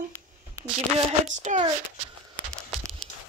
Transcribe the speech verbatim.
Give you a head start.